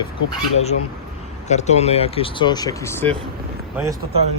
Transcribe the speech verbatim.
W kubki leżą, kartony jakieś, coś, jakiś syf. No jest totalnie